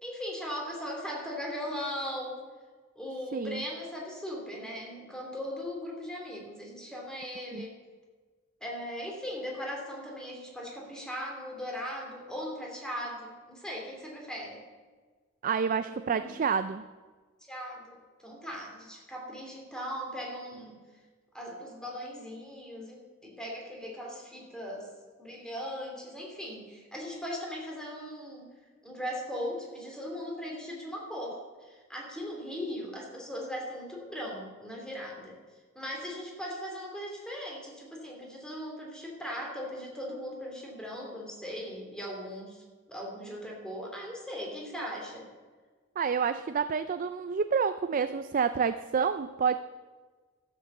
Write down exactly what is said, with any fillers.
Enfim, chamar o pessoal que sabe tocar violão. O Sim. Breno sabe super, né? O cantor do grupo de amigos. A gente chama ele. É, enfim, decoração também a gente pode caprichar no dourado ou no prateado. Não sei, o que que você prefere? Aí eu acho que o prateado. Prateado. Então tá, a gente capricha então, pega um, as- os balõezinhos e, e pega aquele, aquelas fitas brilhantes, enfim. A gente pode também fazer um, um dress code, pedir todo mundo para ir vestido de uma cor. Aqui no Rio, as pessoas vestem muito branco na virada. Mas a gente pode fazer uma coisa diferente, tipo assim, pedir todo mundo para vestir prata ou pedir todo mundo para vestir branco, não sei, e alguns alguns de outra cor. Ah, não sei. O que que você acha? Ah, eu acho que dá pra ir todo mundo de branco mesmo, se é a tradição, pode.